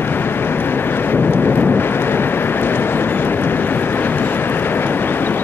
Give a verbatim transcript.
(no speech)